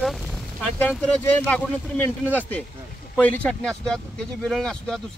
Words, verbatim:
आणि त्यानंतर जे लागवडनंतर मेंटेनन्स असते, पहिली छाटणी असू द्या, त्याची विरळणी असू द्या, दुसरी